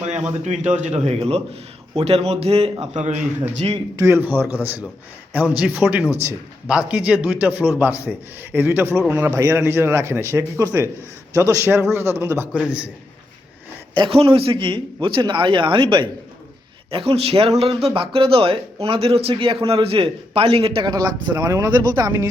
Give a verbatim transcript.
মানে আমাদের twin tower যেটা হয়ে গেল ওইটার মধ্যে আপনার ওই জি টুয়েলভ হওয়ার কথা ছিল, এখন জি ফোরটিন হচ্ছে। বাকি যে দুইটা ফ্লোর বাড়ছে এই দুইটা ফ্লোর ওনারা ভাইয়ারা নিজেরা রাখে না, সে কী করছে যত শেয়ার হোল্ডার তাদের মধ্যে ভাগ করে দিছে। এখন হয়েছে কি বলছেন হানিফ ভাই, এখন শেয়ার হোল্ডারের তো ভাগ করে দেওয়ায় ওনাদের হচ্ছে কি এখন আর ওই যে পাইলিংয়ের টাকাটা লাগতেছে না, মানে ওনাদের বলতে আমি